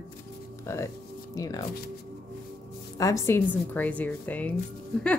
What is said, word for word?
But, you know, I've seen some crazier things.